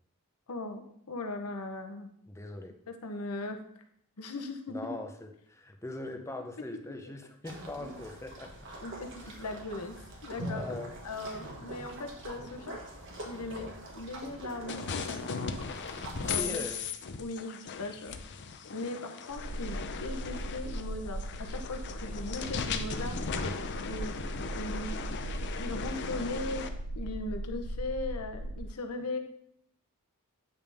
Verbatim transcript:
Oh, oh là là. Désolé. Ça, ça me... Non, c'est... Désolé, pardon, c'est c'était juste une parenthèse. Une petite blague jeunesse. D'accord. Euh, Euh, mais en fait, euh, ce chat, il aimait, il aimait la et, euh, Oui, je suis pas sûre. Mais par contre, il détestait Mozart. À chaque fois que je montais sur Mozart, il, il, il ronflait, il me griffait, euh, il se réveillait